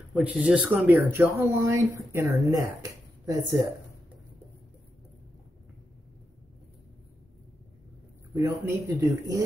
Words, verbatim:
which is just going to be our jawline and our neck. That's it. We don't need to do any